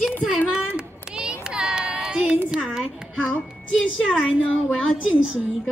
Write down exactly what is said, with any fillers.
精彩吗？精彩，精彩。好，接下来呢，我要进行一个。